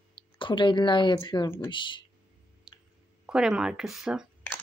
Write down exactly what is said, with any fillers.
Koreliler yapıyor bu işi. Kore markası.